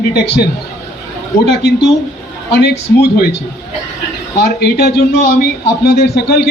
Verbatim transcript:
detection ওটা কিন্তু অনেক স্মুথ হয়েছে আর এটার জন্য আমি আপনাদের সকলকে